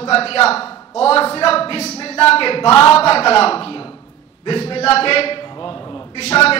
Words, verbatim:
कर दिया और सिर्फ बिस्मिल्लाह के बा पर कलाम किया, बिस्मिल्लाह के इशा के